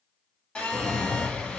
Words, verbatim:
(no speech)